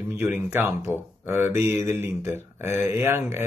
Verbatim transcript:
il migliore in campo eh, dei, dell'Inter eh, e anche